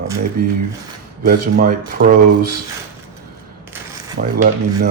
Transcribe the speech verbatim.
Uh, maybe Vegemite pros might let me know.